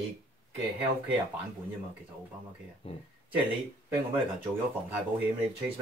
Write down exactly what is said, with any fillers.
嘅 healthcare 版本啫嘛，其實 Obamacare，嗯，即係你 Bank of America 做咗房貸保險，你 Chase